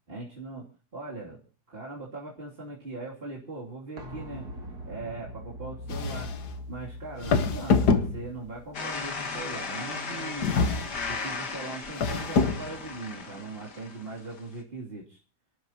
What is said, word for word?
A gente não. Olha, caramba, eu tava pensando aqui. Aí eu falei, pô, vou ver aqui, né? É, pra comprar outro celular. Mas, cara, não adianta, você não vai comprar um outro celular. Mesmo que esse celular não tem que ser para o vizinho, tá? Não atende mais alguns requisitos.